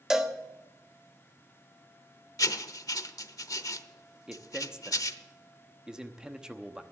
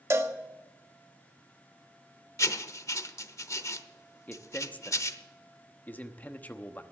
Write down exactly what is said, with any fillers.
Its dense depth is impenetrable by